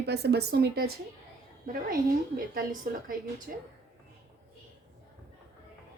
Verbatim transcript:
પાસે બસો મીટર છે, બરાબર. અહીં બેતાલીસો લખાઈ ગયું છે.